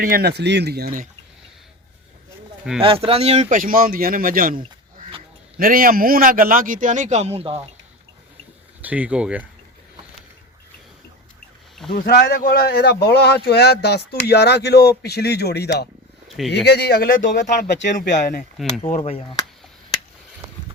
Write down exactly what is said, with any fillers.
ਜਿਹੜੀਆਂ ਨਸਲੀ ਹੁੰਦੀਆਂ ਨੇ ਇਸ ਤਰ੍ਹਾਂ ਦੀਆਂ ਵੀ ਪਸ਼ਮਾਂ ਹੁੰਦੀਆਂ ਨੇ ਮੱਝਾਂ ਨੂੰ ਨਰੀਆਂ ਮੂੰਹ ਨਾਲ ਗੱਲਾਂ ਕੀਤਿਆਂ ਨਹੀਂ ਕੰਮ ਹੁੰਦਾ ਠੀਕ ਹੋ ਗਿਆ ਦੂਸਰਾ ਇਹਦੇ ਕੋਲ ਇਹਦਾ ਬੌਲਾ ਚੋਇਆ ਦਸ ਤੋਂ ਗਿਆਰਾਂ ਕਿਲੋ ਪਿਛਲੀ ਜੋੜੀ ਦਾ ਠੀਕ ਹੈ ਜੀ ਅਗਲੇ ਦੋਵੇਂ ਥਣ ਬੱਚੇ ਨੂੰ ਪਿਆਏ ਨੇ ਹੋਰ ਬਈ ਹਾਂ